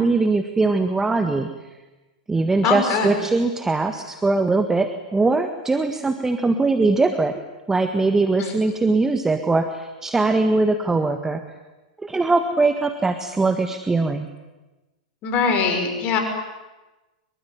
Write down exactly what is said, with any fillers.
leaving you feeling groggy. Even just Okay. switching tasks for a little bit or doing something completely different, like maybe listening to music or chatting with a coworker, it can help break up that sluggish feeling. Right. Yeah.